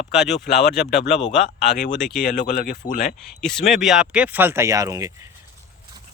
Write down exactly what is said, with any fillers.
आपका जो फ्लावर जब डेवलप होगा आगे, वो देखिए येलो कलर के फूल हैं, इसमें भी आपके फल तैयार होंगे।